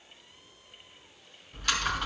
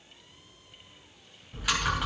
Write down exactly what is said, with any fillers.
(no speech)